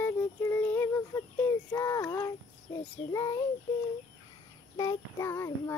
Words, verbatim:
Started to live a fucking song just like it. Back down my